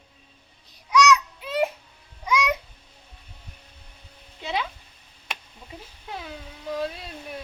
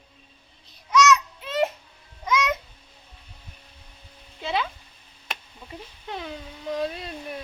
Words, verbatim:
Kera? Bakın.